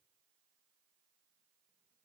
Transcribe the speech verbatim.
(no speech)